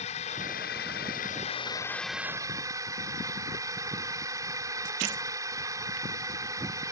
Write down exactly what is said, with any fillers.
(no speech)